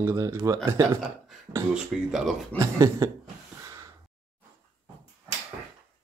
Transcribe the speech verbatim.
than expected. We'll speed that up.